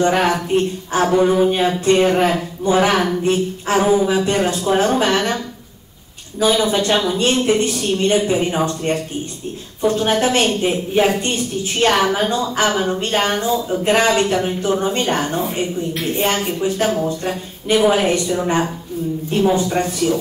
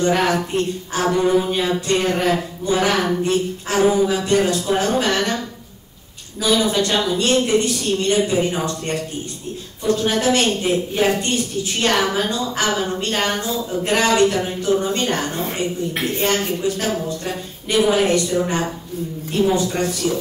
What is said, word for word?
Dorati, a Bologna per Morandi, a Roma per la scuola romana. Noi non facciamo niente di simile per i nostri artisti. Fortunatamente gli artisti ci amano, amano Milano, gravitano intorno a Milano e quindi e anche questa mostra ne vuole essere una mh, dimostrazione.